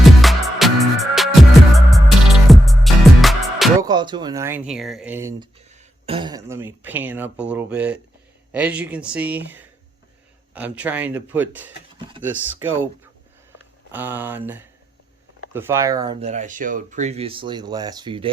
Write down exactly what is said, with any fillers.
Brokaw two oh nine here, and let me pan up a little bit. As you can see, I'm trying to put the scope on the firearm that I showed previously the last few days.